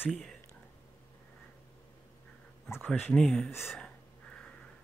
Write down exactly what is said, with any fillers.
see it. But the question is,